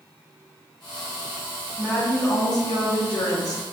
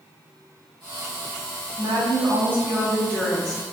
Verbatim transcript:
Imagine almost beyond endurance.